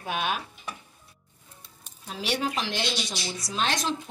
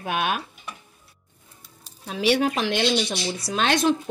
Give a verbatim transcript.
Vá na mesma panela, meus amores, mais um pouco.